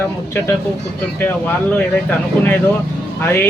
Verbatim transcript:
ముచ్చటకు కూర్చుంటే వాళ్ళు ఏదైతే అనుకునేదో అది